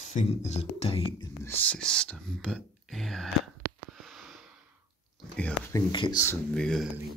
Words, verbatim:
think there's a date in the system, but yeah. Yeah, I think it's from the early